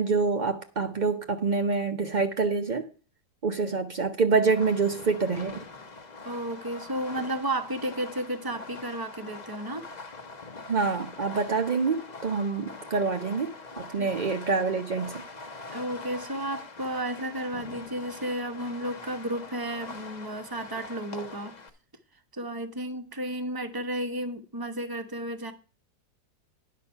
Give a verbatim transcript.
जो आप आप लोग अपने में डिसाइड कर लीजिए, उस हिसाब से आपके बजट में जो फिट रहे। ओके, सो मतलब वो आप ही टिकट्स विकेट्स आप ही करवा के देते हो ना? हाँ, आप बता देंगे तो हम करवा देंगे अपने ट्रैवल एजेंट से। ओके, सो आप ऐसा करवा दीजिए, जैसे अब हम लोग का ग्रुप है सात आठ लोगों का, तो आई थिंक ट्रेन बेटर रहेगी, मज़े करते हुए जाए।